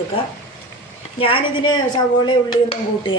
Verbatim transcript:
ഞാനിതിന് സവോള ഉള്ളിയൊന്നും കൂട്ടുക